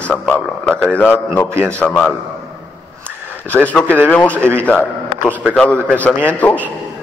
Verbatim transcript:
San Pablo. La caridad no piensa mal. Eso es lo que debemos evitar. Los pecados de pensamientos